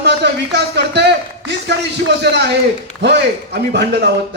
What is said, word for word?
विकास करते, तीच खरी शिवसेना आहे. होय, आम्ही भांड लावत